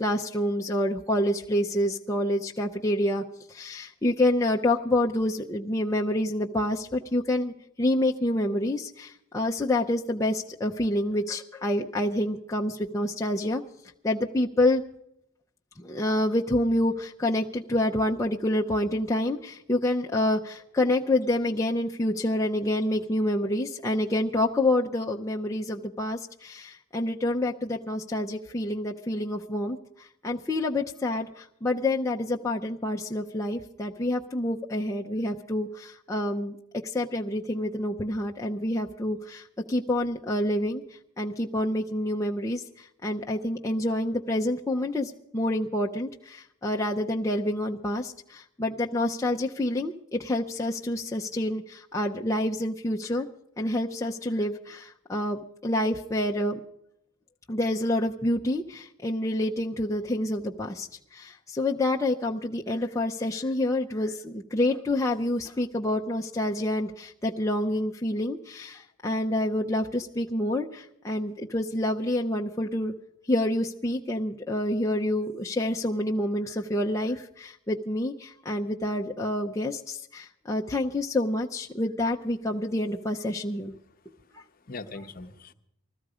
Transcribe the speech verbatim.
classrooms or college places, college cafeteria. You can uh, talk about those me- memories in the past, but you can remake new memories. Uh, so that is the best uh, feeling which I, I think comes with nostalgia, that the people uh, with whom you connected to at one particular point in time, you can uh, connect with them again in future and again make new memories and again talk about the memories of the past and return back to that nostalgic feeling, that feeling of warmth, and feel a bit sad. But then that is a part and parcel of life, that we have to move ahead. We have to um, accept everything with an open heart, and we have to uh, keep on uh, living and keep on making new memories. And I think enjoying the present moment is more important, uh, rather than delving on past. But that nostalgic feeling, it helps us to sustain our lives in future and helps us to live uh, life where uh, there's a lot of beauty in relating to the things of the past. So, with that, I come to the end of our session here. It was great to have you speak about nostalgia and that longing feeling. And I would love to speak more. And it was lovely and wonderful to hear you speak and uh, hear you share so many moments of your life with me and with our uh, guests. Uh, thank you so much. With that, we come to the end of our session here. Yeah, thank you so much.